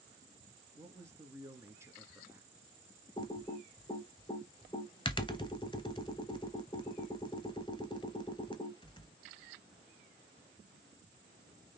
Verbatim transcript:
What was the real nature of her act?